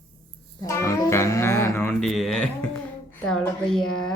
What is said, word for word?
கண்ணா நோண்டியே தவளை பையா.